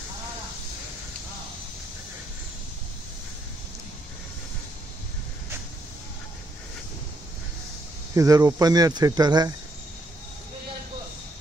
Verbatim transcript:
इधर open air theatre है।